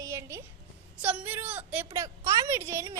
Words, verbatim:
చేయండి. సో మీరు ఇప్పుడు కామెంట్ చేయండి.